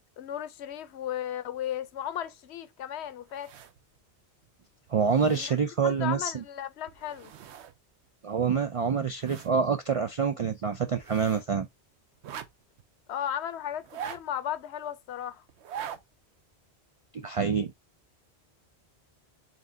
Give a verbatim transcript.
نور الشريف و... واسمه عمر الشريف كمان وفات. هو عمر الشريف هو اللي مثل. عمل افلام حلوه. هو ما عمر الشريف اه اكتر افلامه كانت مع فاتن حمامه فاهم. اه عملوا حاجات كتير مع بعض حلوه الصراحه. حقيقي.